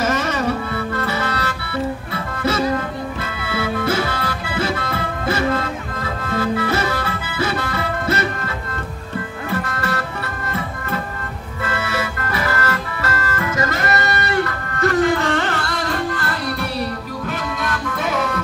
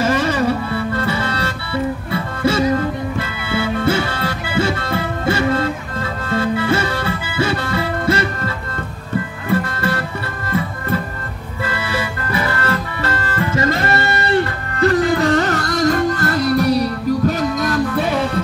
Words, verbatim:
(no speech)